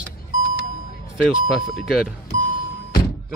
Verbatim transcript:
Feels perfectly good.